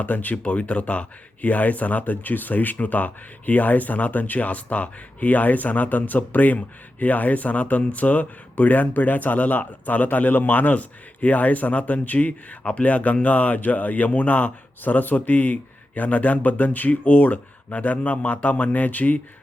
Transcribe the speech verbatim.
सनातनची पवित्रता, ही आहे सनातनची सहिष्णुता, ही आहे सनातनची आस्था, ही आहे सनातनचं प्रेम, हे आहे सनातनचं पिढ्यानपिढ्या चालला चालत आलेलं मानस, हे आहे सनातनची आपल्या गंगा ज यमुना सरस्वती ह्या नद्यांबद्दलची ओढ, नद्यांना माता म्हणण्याची